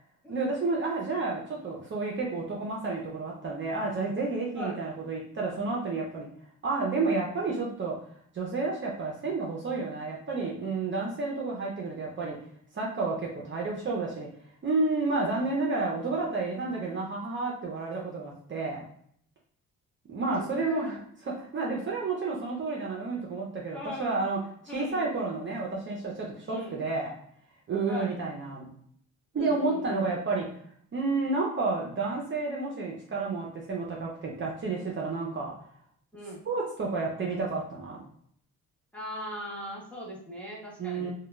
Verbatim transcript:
で、私も、あ、じゃあ、ちょっとそういう結構男勝りのところあったんで、あ、じゃあぜひぜひみたいなこと言ったら、その後にやっぱり、あ、でもやっぱりちょっと、女性だしやっぱり線が細いよな。やっぱり、うん、男性のところ入ってくると、やっぱりサッカーは結構体力勝負だし、うん、まあ残念ながら男だったら入れたんだけどな、はははって笑われたことがあって、まあそれも、そ、まあでもそれはもちろんその通りだな、うんとか思ったけど、私はあの小さい頃のね、私にしてはちょっとショックで、うーみたいな。で、思ったのがやっぱり、うん、なんか男性でもし力もあって背も高くてがっちりしてたらなんか、スポーツとかやってみたかったな。ああ、そうですね。確かに。うん